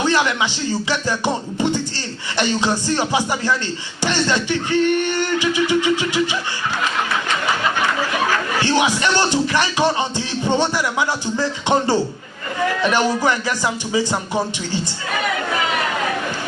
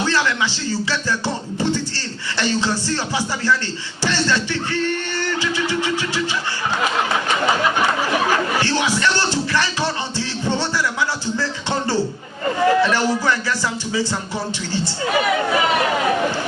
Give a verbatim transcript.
We have a machine, you get the code, you put it in, and you can see your pastor behind it. Test the thing. He was able to grind corn until he promoted a mother to make condo. And then we'll go and get some to make some corn to eat.